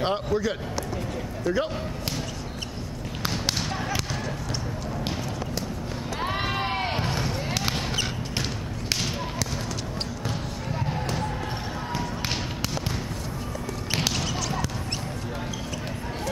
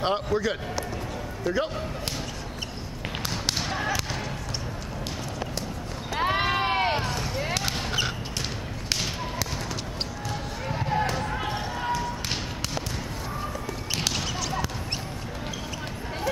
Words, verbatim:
Uh, we're good. Here we go.